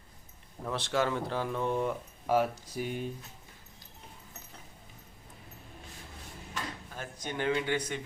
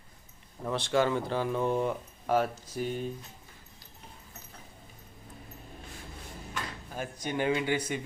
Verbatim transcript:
नमस्कार मित्रांनो, आजची आजची नवीन रेसिपी